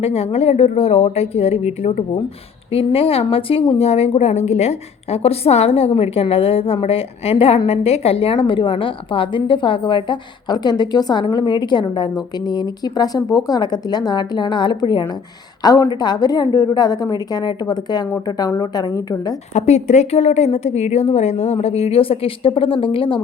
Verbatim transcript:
ഞങ്ങൾ രണ്ടുപേരുടെ ഒരു ഓട്ടോയ്ക്ക് കയറി വീട്ടിലോട്ട് പോകും. പിന്നെ അമ്മച്ചിയും കുഞ്ഞാവയും കൂടെ ആണെങ്കിൽ കുറച്ച് സാധനമൊക്കെ മേടിക്കാനുണ്ട്. അതായത് നമ്മുടെ എൻ്റെ അണ്ണൻ്റെ കല്യാണം വരുവാണ്. അപ്പോൾ അതിൻ്റെ ഭാഗമായിട്ട് അവർക്ക് എന്തൊക്കെയോ സാധനങ്ങൾ മേടിക്കാനുണ്ടായിരുന്നു. പിന്നെ എനിക്ക് ഈ പ്രാവശ്യം പോക്ക് നടക്കത്തില്ല, നാട്ടിലാണ്, ആലപ്പുഴയാണ്. അതുകൊണ്ടിട്ട് അവർ രണ്ടുപേരുടെ അതൊക്കെ മേടിക്കാനായിട്ട് പതുക്കെ അങ്ങോട്ട് ടൗണിലോട്ട് ഇറങ്ങിയിട്ടുണ്ട്. അപ്പോൾ ഇത്രയൊക്കെയുള്ളൂ ഇന്നത്തെ വീഡിയോ എന്ന് പറയുന്നത്. നമ്മുടെ വീഡിയോസൊക്കെ ഇഷ്ടപ്പെടുന്നുണ്ടെങ്കിൽ